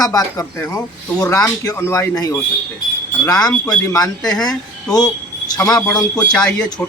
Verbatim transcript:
बात करते हो तो वो राम के अनुयायी नहीं हो सकते। राम को यदि मानते हैं तो क्षमा बड़न को चाहिए छोटा